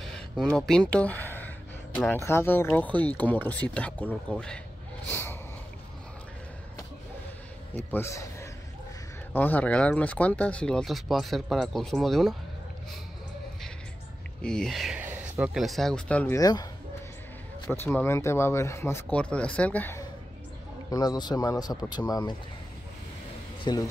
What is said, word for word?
Uno pinto, naranjado, rojo y como rosita, color cobre. Y pues vamos a regalar unas cuantas y las otras puedo hacer para consumo de uno. Y espero que les haya gustado el video. Próximamente va a haber más cortes de acelga, unas dos semanas aproximadamente. Si les